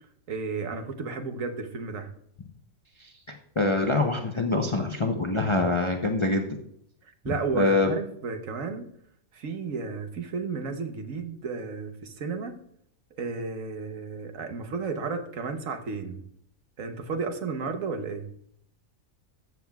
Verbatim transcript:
إيه، انا كنت بحبه بجد الفيلم ده. آه لا، هو احمد حلمي اصلا افلامه كلها جامده جدا. لا آه وعارف كمان، في في فيلم نازل جديد آه، في السينما، آه، المفروض هيتعرض كمان ساعتين. انت فاضي اصلا النهارده ولا ايه؟